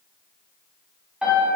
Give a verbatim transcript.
(no speech)